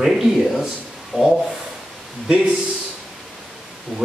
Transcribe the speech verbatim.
radius of this